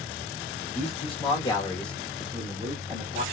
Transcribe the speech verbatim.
These two small galleries, between the roof and the top